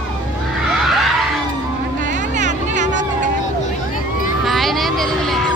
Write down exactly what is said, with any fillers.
ఆయన ఏం తెలియదులే.